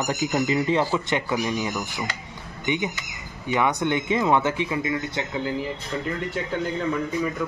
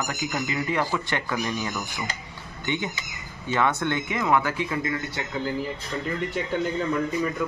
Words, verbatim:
तक की कंटिन्यूटी आपको चेक कर लेनी है दोस्तों, ठीक है। यहाँ से लेके वहाँ तक की कंटिन्यूटी चेक कर लेनी है। कंटिन्यूटी चेक करने के लिए मल्टीमीटर